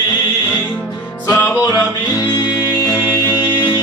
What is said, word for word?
sabor a mí.